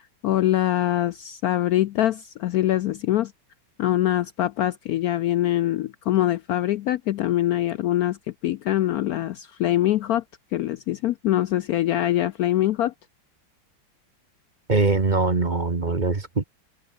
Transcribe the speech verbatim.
o las sabritas, así les decimos, a unas papas que ya vienen como de fábrica, que también hay algunas que pican, o las Flaming Hot que les dicen. No sé si allá haya Flaming Hot. Eh, no, no, no lo escuché.